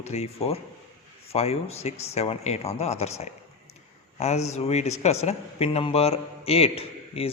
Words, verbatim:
three, four, five, six, seven, eight on the other side. As we discussed, pin number eight is